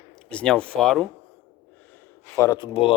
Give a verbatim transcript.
Зняв фару. Фара тут була